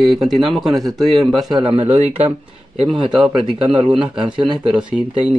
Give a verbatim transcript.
Eh, continuamos con nuestro estudio en base a la melódica. Hemos estado practicando algunas canciones pero sin técnica.